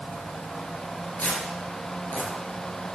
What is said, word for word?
(no speech)